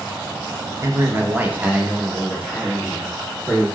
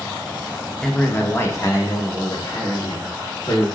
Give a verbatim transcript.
Never in my life had I known all the tyranny, brute,